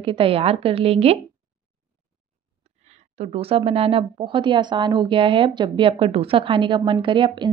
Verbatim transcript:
के तैयार कर लेंगे। तो डोसा बनाना बहुत ही आसान हो गया है। जब भी आपका डोसा खाने का मन करे आप